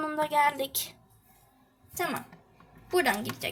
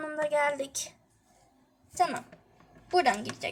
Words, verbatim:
Sonunda geldik. Tamam. Buradan gidecek.